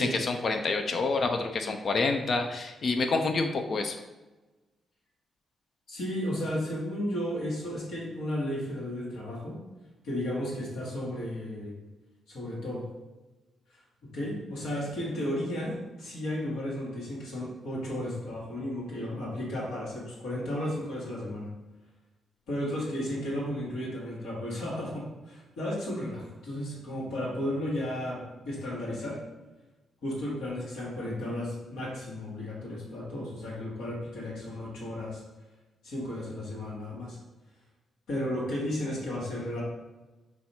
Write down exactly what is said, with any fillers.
que son cuarenta y ocho horas, otros que son cuarenta, y me confundió un poco eso. Sí, o sea, según yo, eso es que hay una ley federal del trabajo que digamos que está sobre, sobre todo, ¿ok? O sea, es que en teoría sí hay lugares donde te dicen que son ocho horas de trabajo mínimo, que aplica para hacer pues, cuarenta horas, cinco horas a la semana. Pero hay otros que dicen que no porque incluye también el trabajo el sábado. La verdad es que es un relajo. Entonces, como para poderlo ya estandarizar, justo el plan es que sean cuarenta horas máximo obligatorias para todos, o sea, que lo cual aplicaría que son ocho horas, cinco días a la semana nada más. Pero lo que dicen es que va a ser